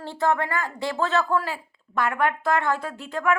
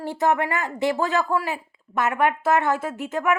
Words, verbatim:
নিতে হবে না, দেবো যখন বারবার তো আর হয়তো দিতে পারবো